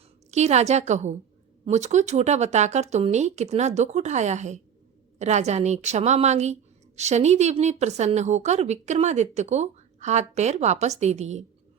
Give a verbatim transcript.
कि राजा कहूँ, मुझको छोटा बताकर तुमने कितना दुख उठाया है। राजा ने क्षमा मांगी। शनिदेव ने प्रसन्न होकर विक्रमादित्य को हाथ पैर वापस दे दिए।